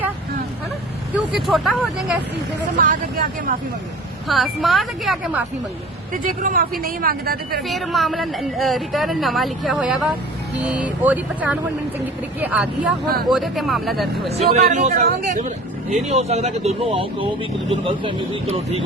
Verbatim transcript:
है ना, क्योंकि छोटा हो जाएगा इस चीज से। समाज अगे आके माफी मंगे, हाँ समाज अगे आके माफी मंगे। ਤੇ ਜੇਕਰ ਉਹ ਮਾਫੀ ਨਹੀਂ ਮੰਗਦਾ ਤੇ ਫਿਰ ਫਿਰ ਮਾਮਲਾ ਰਿਟਰਨ ਨਵਾਂ ਲਿਖਿਆ ਹੋਇਆ ਵਾ ਕਿ ਉਹਦੀ ਪਛਾਣ ਹੁਣ ਮੈਨੂੰ ਚੰਗੀ ਤਰੀਕੇ ਆ ਗਈ ਆ, ਹੁਣ ਉਹਦੇ ਤੇ ਮਾਮਲਾ ਦਰਜ ਹੋਇਆ। ਇਹ ਨਹੀਂ ਹੋ ਸਕਦਾ ਕਿ ਦੋਨੋਂ ਆਓ ਕਹੋ ਵੀ ਇੱਕ ਦੂਜੇ ਨੂੰ ਗਲਤ ਫਹਿਮੀ ਸੀ, ਚਲੋ ਠੀਕ